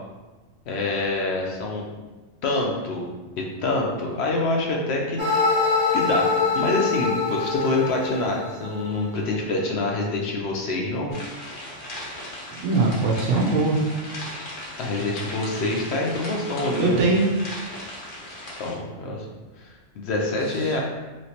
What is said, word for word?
É, são tanto e tanto. Aí eu acho até que, que dá. Mas assim, você falou em platinar. Você não, não pretende platinar Resident Evil seis, não? Não, pode ser uma boa. A Resident Evil seis tá em promoção. Eu tenho. Então, dezessete é.